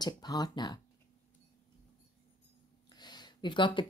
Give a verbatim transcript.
partner. We've got the